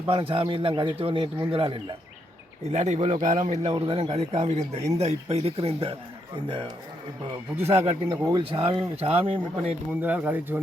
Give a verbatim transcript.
பாருங்க சாமி எல்லாம் கதைச்சோ நேற்று முந்தின நாள் இல்லை, இல்லாட்டி இவ்வளோ காலம் எல்லா ஒரு தானே கதைக்காமல் இருந்த இந்த இப்போ இருக்கிற இந்த இந்த இப்போ புதுசாக கட்டி இந்த கோவில் சாமி சாமியும் இப்போ நேற்று முந்தின நாள் கதைச்சு